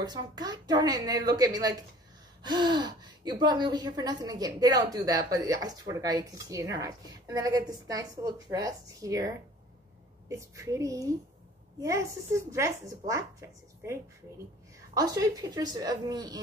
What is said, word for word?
So, God darn it, and they look at me like, ah, you brought me over here for nothing again. They don't do that, but I swear to God, you can see it in her eyes. And then I got this nice little dress here. It's pretty. Yes, this is dress. It's a black dress. It's very pretty. I'll show you pictures of me in